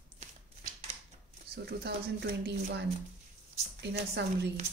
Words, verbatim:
So two thousand twenty-one, in a summary,